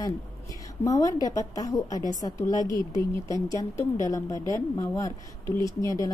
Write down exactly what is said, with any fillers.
Mawar dapat tahu ada satu lagi denyutan jantung dalam badan Mawar. Tulisnya dalam